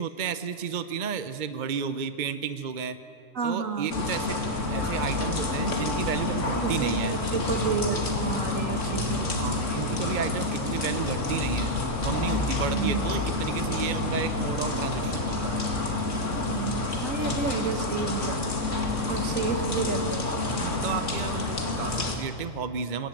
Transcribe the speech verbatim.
होते हैं, ऐसी चीज़ें होती है ना, जैसे घड़ी हो गई, पेंटिंग्स हो गए, हाँ, तो हाँ। ये कुछ ऐसे ऐसे आइटम्स होते हैं जिनकी वैल्यू घटती नहीं है। बिल्कुल सही बात है हमारे इनकी कभी आइटम इतनी वैल्यू घटती नहीं है, कम नहीं होती, बढ़ती है। तो एक तरीके से ये उनका एक ओवरऑल ट्रांजेक्शन होता है। हाँ ये भी आइडिया सही है और सेफ भी रहता है। तो आपके यहाँ काफ़ी क्रिएटिव हॉबीज़ हैं।